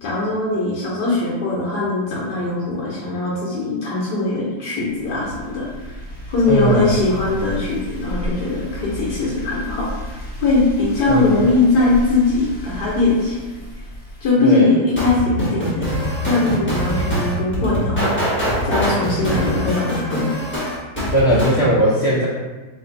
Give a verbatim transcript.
假如说你小时候学过的话，你长大有什么想要自己弹出的曲子啊什么的，或者你有很喜欢的曲子，然后就觉得可以自己试试看的话，会比较容易在自己把它练起来。就毕竟你一开始不练，但是你完全不会的话，再重新来就会很困难。真的，就像我现在。